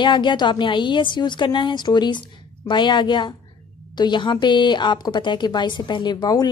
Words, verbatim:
आ गया तो आपने आई ई एस यूज करना है, स्टोरीज। बाय आ गया तो यहाँ पे आपको पता है कि बाय से पहले वाउल